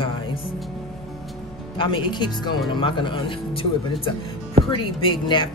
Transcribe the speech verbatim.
guys. I mean, it keeps going. I'm not gonna undo it, but it's a pretty big napkin.